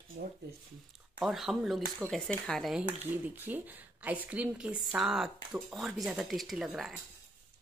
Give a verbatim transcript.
बहुत टेस्टी। और हम लोग इसको कैसे खा रहे हैं ये देखिए, आइसक्रीम के साथ तो और भी ज़्यादा टेस्टी लग रहा है।